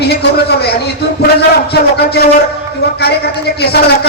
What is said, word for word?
हे करून चालू आहे आणि इथून पुढे जर आमच्या लोकांच्या वर किंवा कार्यकर्त्यांच्या केसाला धक्का